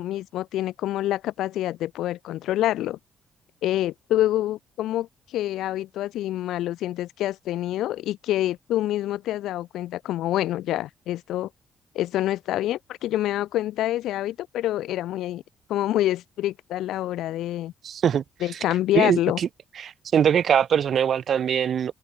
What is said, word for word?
mismo tiene como la capacidad de poder controlarlo. Eh, ¿tú como qué hábito así malo sientes que has tenido y que tú mismo te has dado cuenta como, bueno, ya, esto, esto no está bien? Porque yo me he dado cuenta de ese hábito, pero era muy, como muy estricta a la hora de, de Sí, es cambiarlo. que siento que cada persona igual también